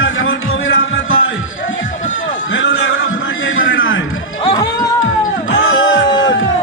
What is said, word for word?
যেমন কবির আহমেদ ভাই বেলুন এখনো ফুটাইতেই পারে নাই।